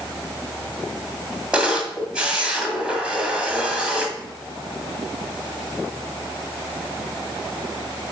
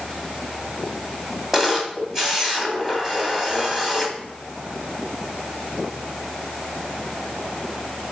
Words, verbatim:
(no speech)